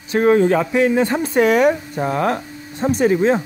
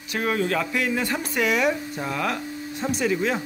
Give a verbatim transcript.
지금 여기 앞에 있는 삼 셀, 자 삼 셀이고요